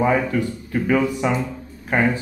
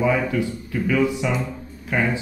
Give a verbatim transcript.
Try to, to build some kinds